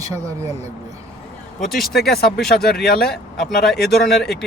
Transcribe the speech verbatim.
হাজার রিয়াল লাগবে। পঁচিশ থেকে ছাব্বিশ হাজার রিয়ালে আপনারা এ ধরনের একটি